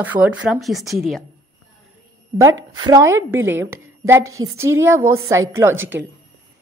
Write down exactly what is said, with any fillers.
suffered from hysteria. But Freud believed that hysteria was psychological.